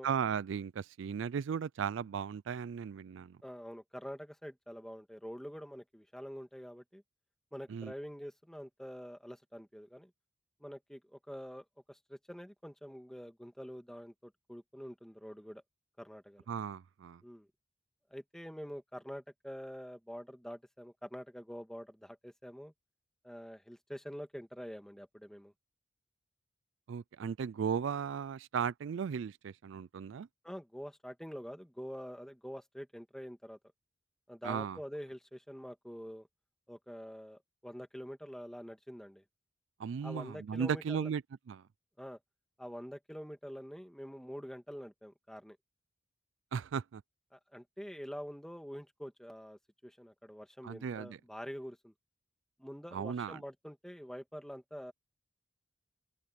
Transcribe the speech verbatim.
ఆ! అది ఇంకా సీనరీస్ గూడా చాలా బావుంటాయని నేను విన్నాను. ఆ! అవును. కర్ణాటక సైడ్ చాలా బావుంటాయి. రోడ్లు గూడా మనకి విశాలంగా ఉంటాయి గాబట్టి, మనకి హ్మ్. డ్రైవింగ్ జేస్తున్న అంత అలసట అనిపియదు. కానీ, మనకి ఒక, ఒక స్ట్రెచ్ అనేది కొంచెం గ గుంతలు దానితోటి కూడుకొని ఉంటుంది రోడ్డు గూడా కర్ణాటకలో. ఆహా! హ్మ్. అయితే మేము కర్ణాటక బార్డర్ దాటేసాము. కర్ణాటక, గోవా బార్డర్ దాటేసాము. ఆహ్, హిల్ స్టేషన్‌లోకి ఎంటర్ అయ్యామండి అప్పుడే మేము. ఓకే. అంటే గోవా స్టార్టింగ్‌లో హిల్ స్టేషన్ ఉంటుందా? ఆ! గోవా స్టార్టింగ్‌లో గాదు. గోవా అదే గోవా స్ట్రెయిట్ ఎంటర్ అయిన తర్వాత. ఆ! దాదాపు ఆ! అదే హిల్ స్టేషన్ మాకు ఒక వంద కిలోమీటర్లు అలా నడిచిందండి. ఆ అమ్మ! వంద వంద కిలోమీటర్ల కిలోమీటర్లా? ఆ! ఆ వంద కిలోమీటర్లని మేము మూడు గంటలు నడిపాము కార్‌ని. అ అంటే ఎలా ఉందో ఊహించుకోవచ్చు ఆ సిట్యుయేషన్ అక్కడ వర్షం అదే. ఎంత అదే. భారీగా కురుస్తుంది. ముంద అవునా? వర్షం పడుతుంటే వైపర్లంతా